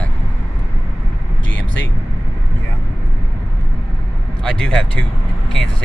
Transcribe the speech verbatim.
G M C. Yeah. I do have two Kansas